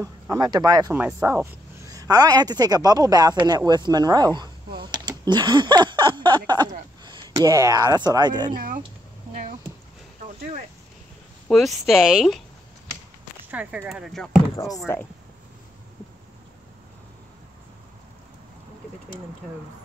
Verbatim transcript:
I'm gonna have to buy it for myself. I might have to take a bubble bath in it with Monroe. Well, mix it up. Yeah, that's what I did. Oh, no, no, don't do it. Woo, stay. Just trying to figure out how to jump forward. Girl, stay. Get between them toes.